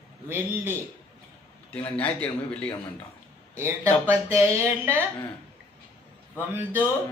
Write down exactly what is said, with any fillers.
வெள்ளி திங்கள் ஞாயிற்றுக்கிழமை வெள்ளிக்கிழமைன்றான் எட்டு பத்து ஏழு ಒಂದು